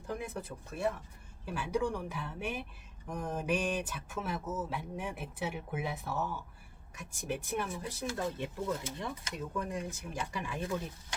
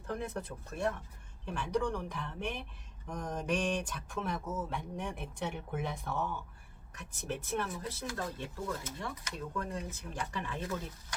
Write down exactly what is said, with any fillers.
편해서 좋고요. 만들어 놓은 다음에 어, 내 작품하고 맞는 액자를 골라서 같이 매칭하면 훨씬 더 예쁘거든요. 요거는 지금 약간 아이보리